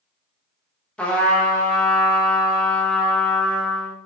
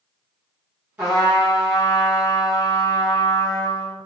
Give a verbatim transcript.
(no speech)